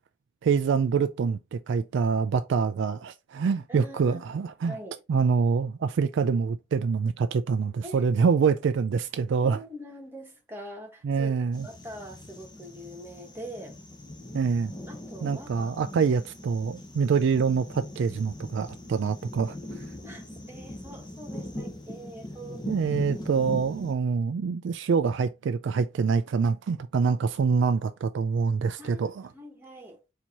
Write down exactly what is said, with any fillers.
ペイザンブルトンって書いたバターがよく、ああ、はい。あの、アフリカでも売ってるの見かけたので、それで覚えてるんですけど、そうなんですか。そう、バええターすごく有名で、ええあとなんは、か赤いやつと緑色のパッケージのとかあったなとか、あ、えー、そう、そうでしたっけ。その、えっと、うん、塩が入ってるか入ってないかなんとかなんかそんなんだったと思うんですけあ、ど、はいはい。